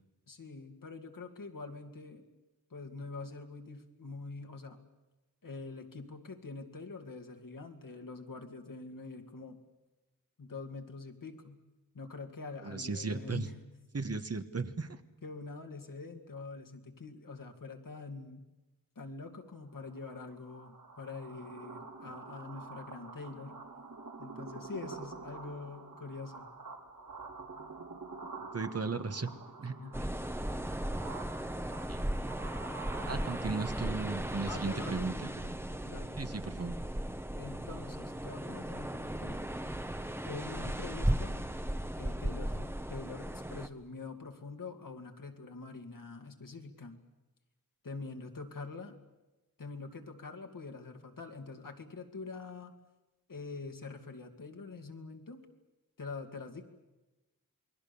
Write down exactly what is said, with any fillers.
Sí, pero yo creo que igualmente, pues no iba a ser muy, dif- muy, o sea, el equipo que tiene Taylor debe ser gigante, los guardias deben medir como dos metros y pico. No creo que a Bueno, sí es cierto. alguien, Sí, sí es cierto. que un adolescente o adolescente, que, o sea, fuera tan, tan loco como para llevar algo para ir a, a nuestra gran Taylor. Entonces, sí, eso es algo curioso. Te doy toda la razón. Ok. Ah, continúas tú con la siguiente pregunta. Sí, sí, por favor. Entonces, te voy a preguntar, en una entrevista, eh, Taylor, Taylor expresó un miedo profundo a una criatura marina específica, temiendo tocarla, temiendo que tocarla pudiera ser fatal. Entonces, ¿a qué criatura eh, se refería Taylor en ese momento? ¿Te, la- te las digo?